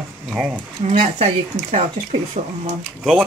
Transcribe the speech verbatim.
Oh. And that's how you can tell. Just put your foot on one. Go